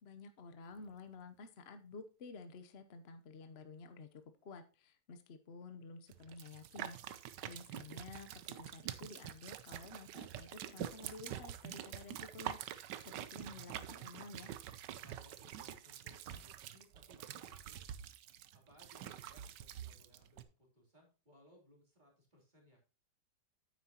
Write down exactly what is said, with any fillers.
Banyak orang mulai melangkah saat bukti dan riset tentang pilihan barunya udah cukup kuat, meskipun belum sepenuhnya yakin. Biasanya keputusan itu diambil kalau masalahnya itu terasa lebih luas daripada resikonya, seperti yang dilakukan Emil ya. Apa aja ya yang sudah mulai ambil keputusan walau belum seratus persen ya.